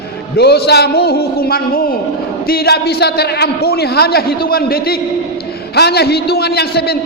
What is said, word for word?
Dosamu, hukumanmu tidak bisa terampuni hanya hitungan detik, hanya hitungan yang sebentar.